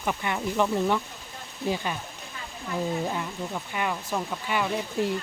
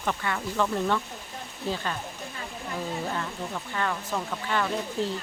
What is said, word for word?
กับข้าวอีกรอบหนึ่งเนาะเนี่ยค่ะเอออ่ะดูกับข้าวส่องกับข้าวเอฟซี